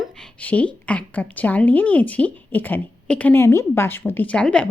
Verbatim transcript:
সেই এক কাপ চাল নিয়ে নিয়েছি এখানে এখানে আমি বাসমতি চাল ব্যবহার